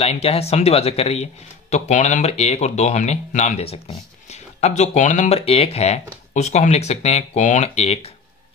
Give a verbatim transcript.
Sign क्या है, समद्विभाजक कर रही है, तो कोण नंबर एक और दो हमने नाम दे सकते हैं। अब जो कोण नंबर एक है उसको हम लिख सकते हैं कोण एक,